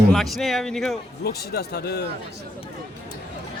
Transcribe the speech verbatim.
लाखिनो हाया बेनिखौ ब्लक सिदा थादों